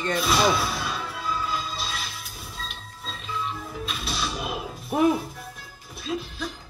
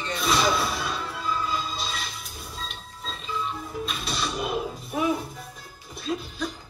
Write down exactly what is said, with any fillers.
Oh.